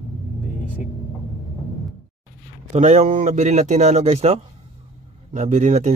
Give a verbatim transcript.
Basic. Ito na yung nabili natin ano guys, no? Nabili natin